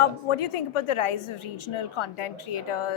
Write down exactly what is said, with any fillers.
Uh, what do you think about the rise of regional content creators?